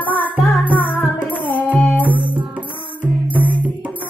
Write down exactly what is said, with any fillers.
माता नाम है